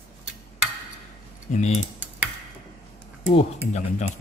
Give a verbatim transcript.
Ini uh kencang-kencang.